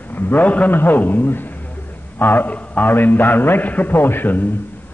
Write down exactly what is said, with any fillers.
broken homes are, are in direct proportion